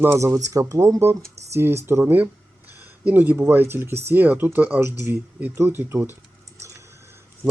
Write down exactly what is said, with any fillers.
Одна заводська пломба з цієї сторони. Іноді буває тільки з цієї, а тут аж дві. І тут, і тут.